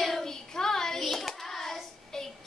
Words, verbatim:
Because, because it